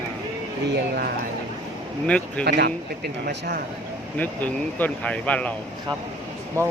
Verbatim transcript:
เรียงรายนึกถึงประดับเป็นธรรมชาตินึกถึงต้นไผ่บ้านเราครับ